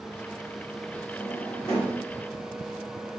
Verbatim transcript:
(no speech)